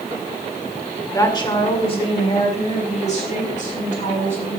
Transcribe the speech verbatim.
That child is the inheritor of the estates and towers of